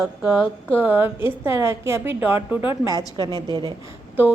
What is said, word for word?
Curve इस तरह के अभी डॉट टू डॉट मैच करने दे रहे हैं। तो